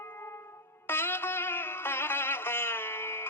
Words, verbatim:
(no speech)